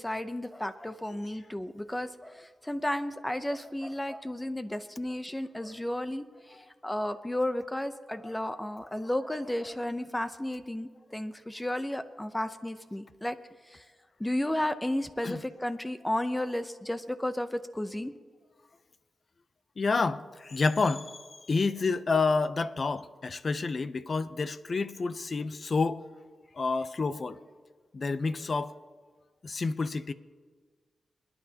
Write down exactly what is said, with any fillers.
deciding the factor for me too, because sometimes I just feel like choosing the destination is really uh, pure because a, lo- uh, a local dish or any fascinating things which really uh, uh, fascinates me. Like, do you have any specific country on your list just because of its cuisine? Yeah, Japan is uh, the top, especially because their street food seems so uh, slowful. Their mix of simplicity